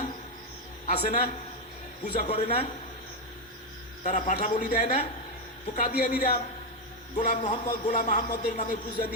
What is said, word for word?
আছে না, পূজা করে না, তারা পাঠা বলি দেয় না, তো কাদিয়ানীরা গোলাম মোহাম্মদ গোলাম আহমদের নামে পূজা